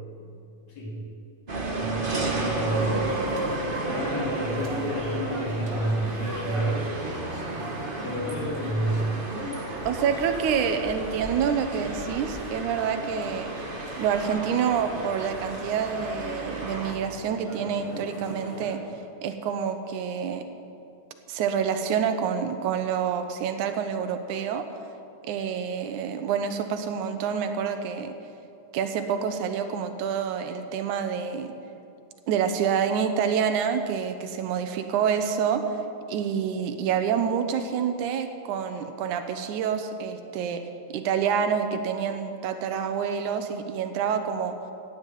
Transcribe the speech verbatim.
O sea, creo que entiendo lo que decís, que es verdad que lo argentino, por la cantidad de, de migración que tiene históricamente, es como que se relaciona con, con lo occidental, con lo europeo. Eh, bueno, eso pasó un montón. Me acuerdo que, que hace poco salió como todo el tema de, de la ciudadanía italiana, que, que se modificó eso. Y, y había mucha gente con, con apellidos este, italianos y que tenían tatarabuelos y, y entraba como